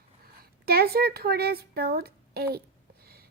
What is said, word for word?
Desert tortoise build a